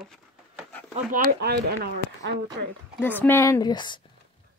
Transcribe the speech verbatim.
A white-eyed Ennard. I will trade. This oh. man just